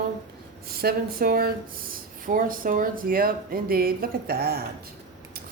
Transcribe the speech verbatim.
Seven swords, four swords. Yep, indeed. Look at that.